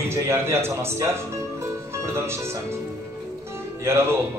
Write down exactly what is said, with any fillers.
Gece yerde yatan asker kıpırdamıştı sanki. Yaralı olmalı.